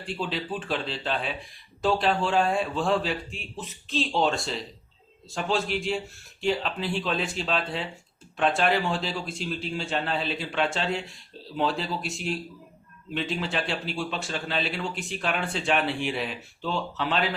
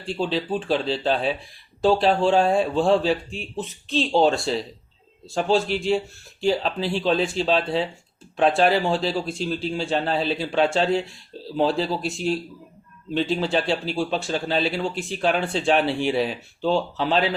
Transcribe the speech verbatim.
व्यक्ति को डेप्यूट कर देता है तो क्या हो रहा है, वह व्यक्ति उसकी ओर से, सपोज कीजिए कि अपने ही कॉलेज की बात है, प्राचार्य महोदय को किसी मीटिंग में जाना है, लेकिन प्राचार्य महोदय को किसी मीटिंग में जाके अपनी कोई पक्ष रखना है, लेकिन वो किसी कारण से जा नहीं रहे हैं, तो हमारे